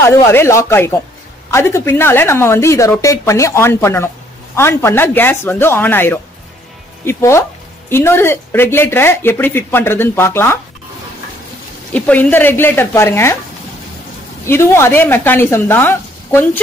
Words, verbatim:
அதுவாவே lock ஆயிக்கும். அதுக்கு பின்னால நம்ம வந்து இதை ரொட்டேட் பண்ணி ஆன் பண்ணணும். ஆன் பண்ணா கேஸ் வந்து ஆன் ஆயிரும். இப்போ இன்னொரு ரெகுலேட்டரை எப்படி ஃபிட் பண்றதுன்னு பார்க்கலாம். இப்போ இந்த ரெகுலேட்டர் பாருங்க, இதுவும் அதே மெக்கானிசம் தான். கொஞ்சம்